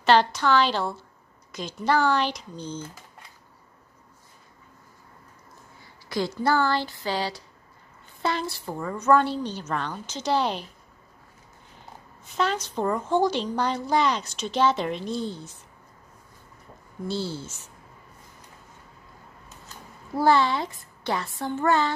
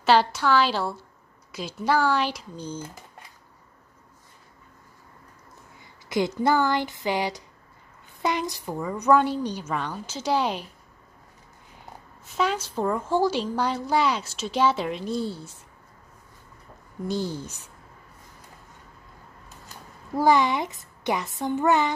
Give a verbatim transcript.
The title, Good Night Me. Good night, Fed. Thanks for running me around today. Thanks for holding my legs together knees. Knees. Legs, get some rest.